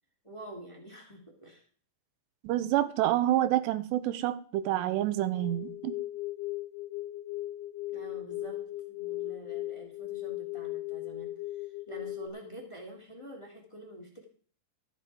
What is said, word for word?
واو يعني. بالضبط آه، هو ده كان فوتوشوب بتاع أيام زمان. اه بالظبط، ال- ال- الفوتوشوب بتاعنا بتاع زمان. لا بس والله بجد ايام حلوه، الواحد كل ما بيفتكر